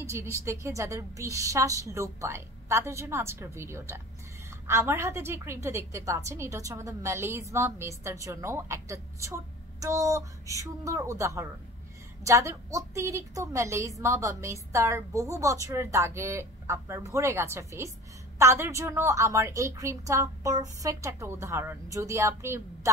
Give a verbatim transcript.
জিনিস দেখে যাদের বিশ্বাস লোপ পায় তাদের জন্য আজকের ভিডিওটা। আমার হাতে যে ক্রিমটা দেখতে পাচ্ছেন এটা হচ্ছে আমাদের মেলাজমা মেস্তার জন্য একটা ছোট্ট সুন্দর উদাহরণ। যাদের অতিরিক্ত মেলাজমা বা মেস্তার বহু বছরের দাগে আপনার ভরে গেছে ফেস, তাদের জন্য আমার এই ক্রিমটা পারফেক্ট একটা উদাহরণ। যদি আপনি